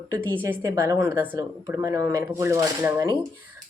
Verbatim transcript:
పొట్టు తీసేస్తే బలం ఉండదు అసలు. ఇప్పుడు మనం మినపగుళ్ళు వాడుతున్నాం కానీ